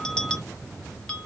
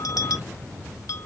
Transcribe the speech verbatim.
(no speech)